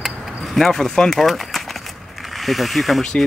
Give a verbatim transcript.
Now for the fun part, take our cucumber seed